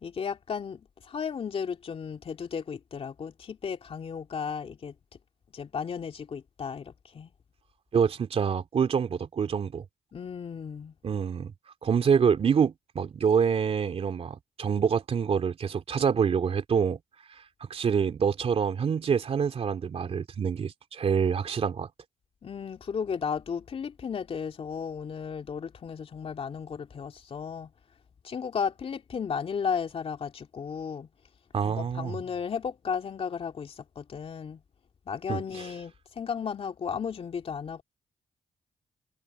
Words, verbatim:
이게 약간 사회 문제로 좀 대두되고 있더라고. 티베 강요가 이게 이제 만연해지고 있다 이렇게. 이거 진짜 꿀정보다 꿀정보. 음. 음. 검색을 미국 막 여행 이런 막 정보 같은 거를 계속 찾아보려고 해도 확실히 너처럼 현지에 사는 사람들 말을 듣는 게 제일 확실한 것 같아. 음, 그러게 나도 필리핀에 대해서 오늘 너를 통해서 정말 많은 거를 배웠어. 친구가 필리핀 마닐라에 살아가지고 한번 아, 방문을 해볼까 생각을 하고 있었거든. 음. 막연히 생각만 하고 아무 준비도 안 하고